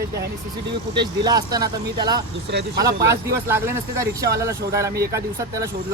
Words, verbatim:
त्याने CCTV footage दिला असताना तर मी त्याला दुसऱ्या दिवशी मला पाच दिवस लागले नसते त्या रिक्षावाल्याला शोधायला. मी एका दिवसात त्याला शोधला.